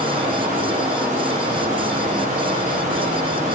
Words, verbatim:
(no speech)